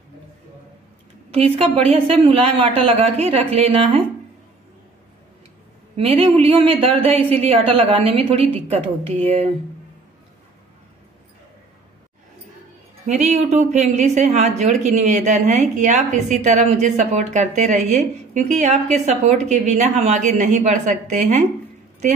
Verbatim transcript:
तो इसका बढ़िया से मुलायम आटा लगा के रख लेना है। मेरी उंगलियों में दर्द है, इसीलिए आटा लगाने में थोड़ी दिक्कत होती है। मेरी यूट्यूब फैमिली से हाथ जोड़ के निवेदन है कि आप इसी तरह मुझे सपोर्ट करते रहिए, क्योंकि आपके सपोर्ट के बिना हम आगे नहीं बढ़ सकते हैं।